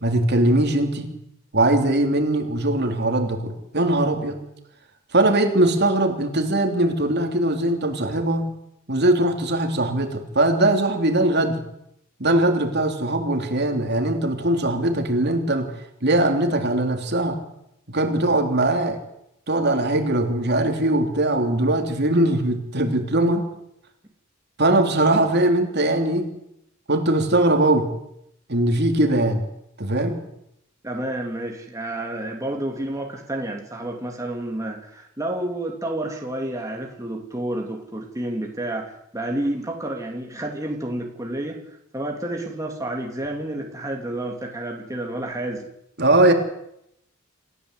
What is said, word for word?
ما تتكلميش انت، وعايزه ايه مني وشغل الحوارات ده كله، يا نهار ابيض. فانا بقيت مستغرب، انت ازاي يا ابني بتقول لها كده، وازاي انت مصاحبها، وازاي تروح تصاحب صاحبتها؟ فده يا صاحبي ده الغدر، ده الغدر بتاع الصحاب والخيانة. يعني انت بتخون صاحبتك اللي انت م- ليها امنتك على نفسها، وكانت بتقعد معاك، تقعد على حجرك ومش عارف ايه وبتاع، ودلوقتي فاهمني بت- بتلومها. فانا بصراحة فاهم انت يعني ايه، كنت مستغرب اوي ان في كده، يعني انت فاهم. تمام ماشي. يعني برضه في مواقف تانية، يعني صاحبك مثلا لو اتطور شوية، عرف له دكتور دكتورتين بتاع، بقى ليه مفكر يعني، خد قيمته من الكلية، فبقى ابتدى يشوف نفسه عليك، زي مين الاتحاد اللي انا قلت لك عليه قبل كده، الولا حازم. اه